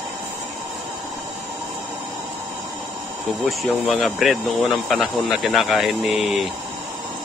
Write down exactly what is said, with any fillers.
Kubos yung mga bread noong unang panahon na kinakain ni